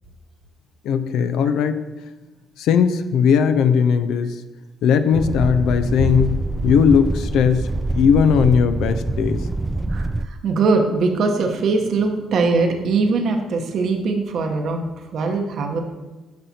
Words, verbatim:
Okay, alright. Since we are continuing this, let me start by saying you look stressed even on your best days. Good, because your face looked tired even after sleeping for around twelve hours.